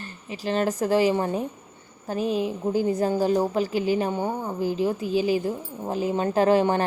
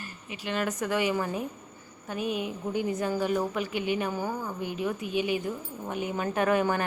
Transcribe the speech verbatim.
ఎట్లా నడుస్తుందో ఏమని. కానీ గుడి నిజంగా లోపలికి వెళ్ళినాము, ఆ వీడియో తీయలేదు, వాళ్ళు ఏమంటారో ఏమని